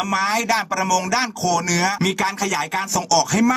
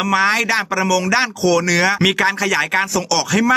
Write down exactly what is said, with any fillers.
ไม้ด้านประมงด้านโคเนื้อมีการขยายการส่งออกให้มาก